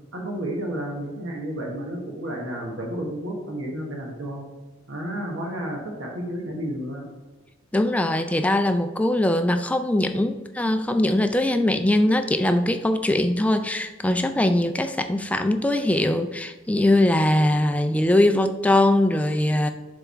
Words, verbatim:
Anh không nghĩ rằng là những cái hàng như vậy mà nó cũng lại là dẫn vào Trung Quốc, anh nghĩ nó phải làm cho á, hóa ra là tất cả thế giới đã bị lừa. Đúng rồi, thì đó là một cú lừa mà không những, ơ, không những là túi in mẹ nhân nó chỉ là một cái câu chuyện thôi, còn rất là nhiều các sản phẩm túi hiệu như là gì Louis Vuitton rồi, ờ